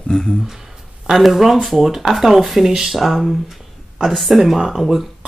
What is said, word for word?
Mm-hmm. And in Romford, after we finished um, at the cinema and we